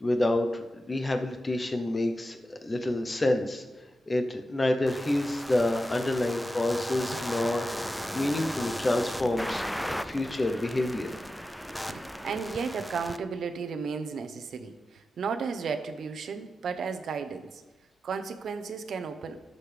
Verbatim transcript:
without rehabilitation makes little sense. It neither heals the underlying causes nor meaningfully transforms future behavior. And yet, accountability remains necessary, not as retribution, but as guidance. Consequences can open